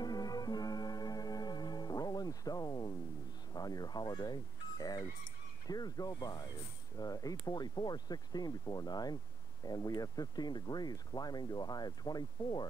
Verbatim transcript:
Rolling Stones on your holiday as years go by. It's uh, eight forty-four, sixteen before nine, and we have fifteen degrees climbing to a high of twenty-four.